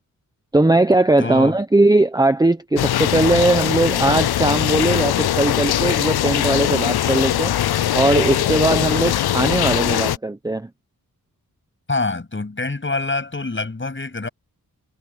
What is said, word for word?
तो मैं क्या कहता हूँ ना हाँ कि आर्टिस्ट के सबसे पहले हम लोग आज शाम बोले या फिर कल चल के एक बार टेंट वाले से बात कर लेते हैं, और उसके बाद हम लोग खाने वाले में बात करते हैं। हाँ, तो टेंट वाला तो लगभग एक